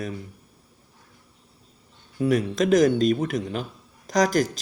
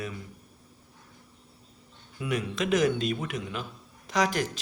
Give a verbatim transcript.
หนึ่งก็เดินดีพูดถึงเนาะถ้าเจ็ด